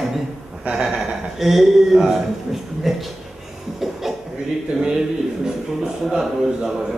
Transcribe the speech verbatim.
Ei, é. Felipe também, ele foi um dos fundadores da loja.